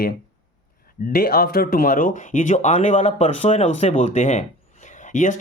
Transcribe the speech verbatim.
Day after tomorrow ये जो आने वाला परसों है ना उसे बोलते हैं। यस